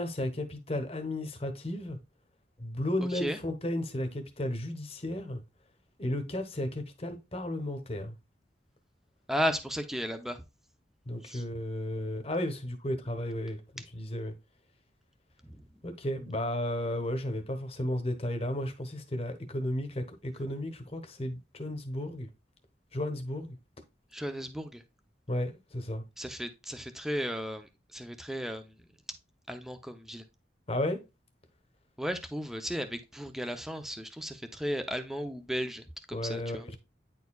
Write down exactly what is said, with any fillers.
c'est la capitale administrative. Ok. Bloemfontein, c'est la capitale judiciaire. Et Le Cap, c'est la capitale parlementaire. Ah, c'est pour ça qu'il est là-bas. Donc, euh, ah oui, parce que du coup, elle travaille, ouais, comme tu disais, ouais. Ok, bah ouais, j'avais pas forcément ce détail-là. Moi, je pensais que c'était la économique. La co- économique, je crois que c'est Johannesburg. Johannesburg. Johannesburg. Ouais, c'est ça. Ça fait, ça fait très, euh, ça fait très euh, allemand comme ville. Ah ouais? Ouais, je trouve, tu sais, avec bourg à la fin, c'est- je trouve que ça fait très allemand ou belge, un truc comme ça, tu Ouais, vois.